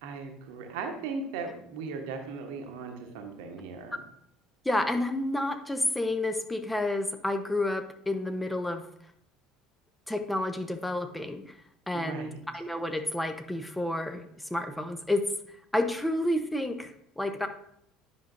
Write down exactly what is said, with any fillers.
I agree. I think that we are definitely on to something here. Yeah, and I'm not just saying this because I grew up in the middle of technology developing, and Right. I know what it's like before smartphones. It's I truly think, like, that